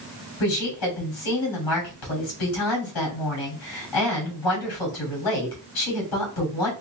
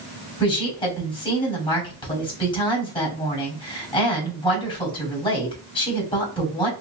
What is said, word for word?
Brigitte had been seen in the marketplace betimes that morning, and, wonderful to relate, she had bought the one